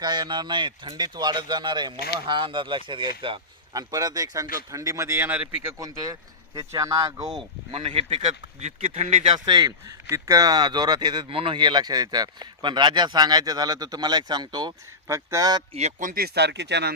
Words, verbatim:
काय येणार नाही, थंडीच वाढत जाणार आहे, म्हणून हा अंदाज लक्षात घ्यायचा. आणि परत एक सांगतो, थंडीमध्ये येणारे पिकं कोणते, ते चना गहू, म्हणून हे पिकं जितकी थंडी जास्त येईल तितकं जोरात येतात, म्हणून हे लक्षात द्यायचं. पण राज्यात सांगायचं झालं तर तुम्हाला एक सांगतो, फक्त एकोणतीस तारखेच्या नंतर